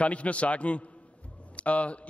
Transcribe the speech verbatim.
kann ich nur sagen,